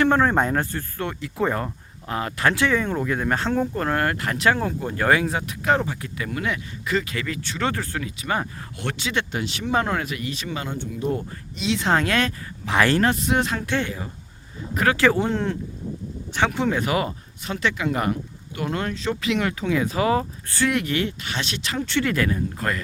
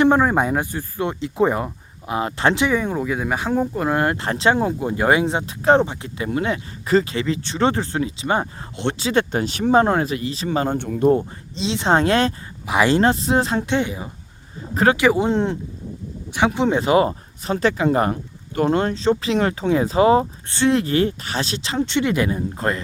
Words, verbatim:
십만 원이 마이너스일 수도 있고요. 어, 단체 여행으로 오게 되면 항공권을 단체 항공권 여행사 특가로 받기 때문에 그 갭이 줄어들 수는 있지만 어찌됐든 십만 원에서 이십만 원 정도 이상의 마이너스 상태예요. 그렇게 온 상품에서 선택관광 또는 쇼핑을 통해서 수익이 다시 창출이 되는 거예요.